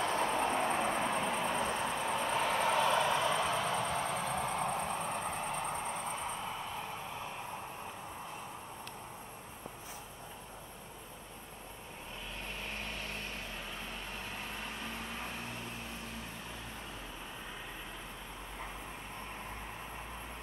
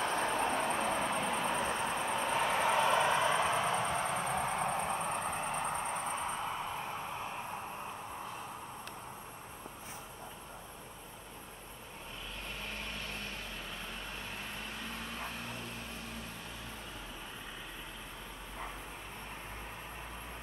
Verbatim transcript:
(no speech)